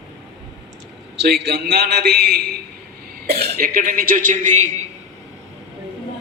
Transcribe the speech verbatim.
So ఈ గంగా నది ఎక్కడి నుంచి వచ్చింది?